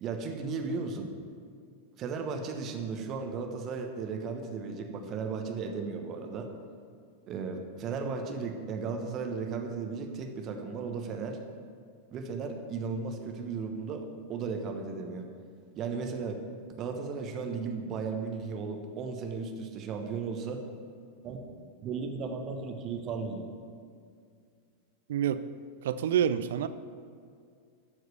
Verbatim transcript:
Ya çünkü niye biliyor musun? Fenerbahçe dışında şu an Galatasaray'la rekabet edebilecek, bak Fenerbahçe de edemiyor bu arada. Ee, Fenerbahçe ile yani Galatasaray'la rekabet edebilecek tek bir takım var, o da Fener. Ve Fener inanılmaz kötü bir durumda, o da rekabet edemiyor. Yani mesela Galatasaray şu an ligin Bayern Münih'i olup on sene üst üste şampiyon olsa ben belli bir zamandan sonra keyif almıyorum. Yok. Katılıyorum sana.